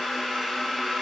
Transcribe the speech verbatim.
(no speech)